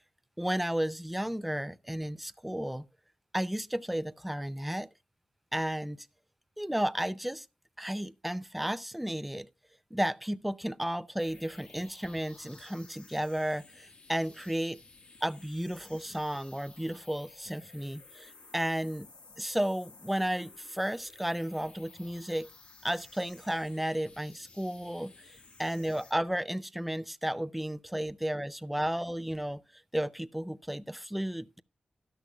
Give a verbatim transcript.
When I was younger and in school, I used to play the clarinet, and you know, I just I am fascinated that people can all play different instruments and come together and create a beautiful song or a beautiful symphony. And so when I first got involved with music, I was playing clarinet at my school, and there were other instruments that were being played there as well. You know, there were people who played the flute,